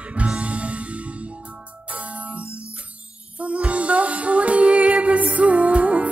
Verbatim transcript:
تنضحني بالزور